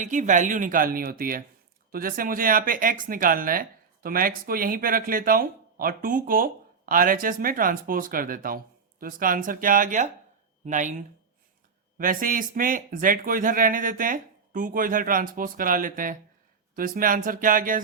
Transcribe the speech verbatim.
की वैल्यू निकालनी होती है। तो जैसे मुझे यहाँ पे x निकालना है तो मैं x को यहीं पे रख लेता हूँ और टू को आर एच एस में ट्रांसपोज कर देता हूँ, तो इसका आंसर क्या आ गया, नाइन। वैसे ही इसमें z को इधर रहने देते हैं, टू को इधर ट्रांसपोज करा लेते हैं, तो इसमें आंसर क्या आ गया